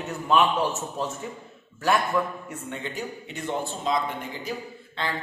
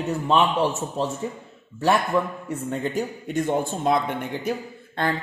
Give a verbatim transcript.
it is marked also positive. Black one is negative, it is also marked a negative, and